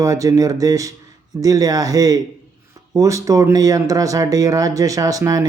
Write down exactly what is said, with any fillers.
महत्त्वाचे निर्देश दिले आहे. ऊस तोडणी यंत्रासाठी राज्य शासनाने